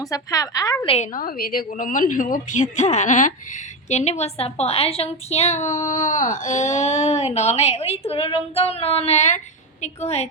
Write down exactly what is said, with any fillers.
สภาพอาเลยเนาะวีเดียวกูมันหนูเพียตานะเจนได้ภาษาปออาจงเที่ยวเออนอนเลยเอ้ยถูกลงก็นอนนะนี่กูให้